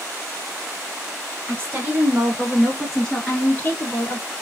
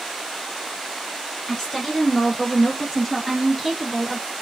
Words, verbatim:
I studied in law but with notebooks until I'm incapable of